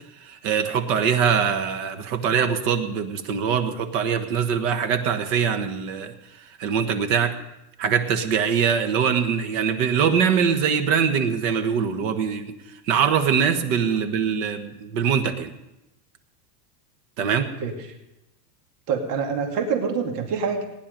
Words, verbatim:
آه، تحط عليها بتحط عليها بوستات ب- باستمرار، بتحط عليها بتنزل بقى حاجات تعريفيه عن ال- المنتج بتاعك، حاجات تشجيعيه، اللي هو ن- يعني ب- اللي هو بنعمل زي براندنج زي ما بيقولوا، اللي هو بي... نعرف الناس بال... بال... بالمنتج يعني. تمام. اوكي. طيب انا انا فاكر برضو ان كان في حاجه